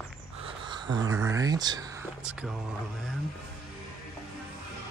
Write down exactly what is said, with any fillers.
All right, let's go on in.